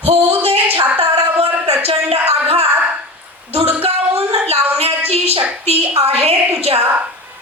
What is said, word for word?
होऊ दे छाताडावर प्रचंड आघात, धुडकावून लावण्याची शक्ती आहे तुझ्या.